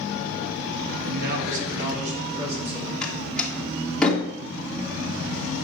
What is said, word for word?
Now, acknowledge the presence of